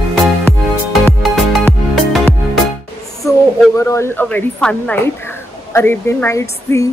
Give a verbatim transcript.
So overall a very fun night. Arabian Nights थी,